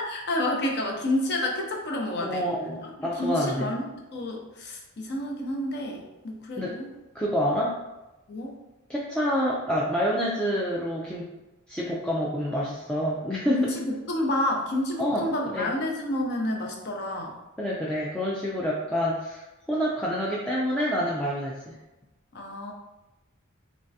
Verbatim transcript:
아, 막 그러니까 막 김치에다 케첩 뿌려 먹어야 돼. 어, 아, 나 그거 김치 안 돼. 말고도 이상하긴 한데 뭐 그래도 근데 그거 알아? 뭐 케찹, 아, 마요네즈로 김치 볶아 먹으면 맛있어. 김치볶음밥 어, 김치볶음밥에 그래. 마요네즈 넣으면 맛있더라. 그래, 그래. 그런 식으로 약간 혼합 가능하기 때문에 나는 마요네즈. 아